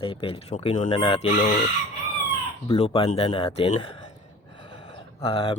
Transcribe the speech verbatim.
Felix. So kinuna natin yung Blue Panda natin. Um,